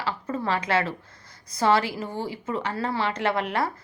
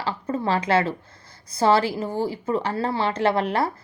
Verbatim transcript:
అప్పుడు మాట్లాడు. సారీ, నువ్వు ఇప్పుడు అన్న మాటల వల్ల